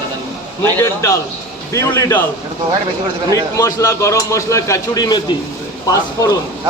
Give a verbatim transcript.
মুগের ডাল, বিউলি ডাল, মিট মশলা, গরম মশলা, কাচুরি মেথি, পাঁচফোড়ন,